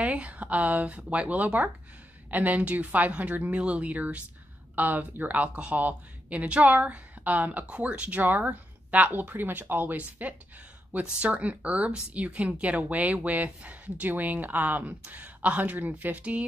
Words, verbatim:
of white willow bark, and then do five hundred milliliters of your alcohol in a jar, um, a quart jar. That will pretty much always fit. With certain herbs, you can get away with doing um, one hundred fifty